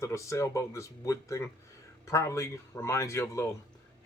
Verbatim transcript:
little sailboat, this wood thing, probably reminds you of a little